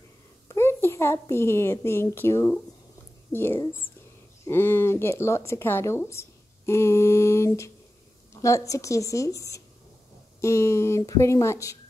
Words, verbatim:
Pretty happy here, thank you. Yes. Uh, get lots of cuddles and lots of kisses and pretty much